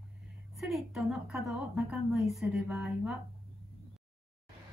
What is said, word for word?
スリットの角を中縫いする場合は